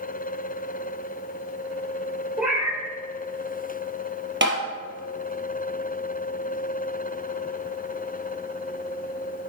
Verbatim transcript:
(no speech)